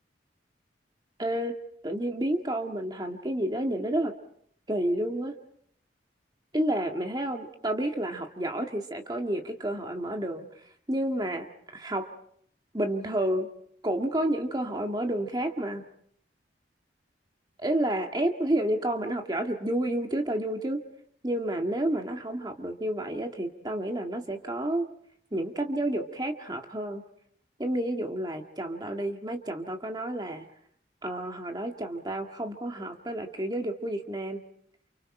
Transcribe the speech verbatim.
Ê, tự nhiên biến con mình thành cái gì đó nhìn nó rất là kỳ luôn á. Ý là mày thấy không? Tao biết là học giỏi thì sẽ có nhiều cái cơ hội mở đường. Nhưng mà học bình thường cũng có những cơ hội mở đường khác mà. Ý là ép, ví dụ như con mình nó học giỏi thì vui, vui chứ, tao vui chứ. Nhưng mà nếu mà nó không học được như vậy á, thì tao nghĩ là nó sẽ có những cách giáo dục khác hợp hơn. Giống như ví dụ là chồng tao đi, mấy chồng tao có nói là ờ, hồi đó chồng tao không có hợp với lại kiểu giáo dục của Việt Nam.